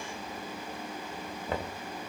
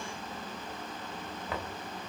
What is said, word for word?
(no speech)